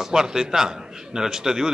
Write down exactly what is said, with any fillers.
La quarta età nella città di Udine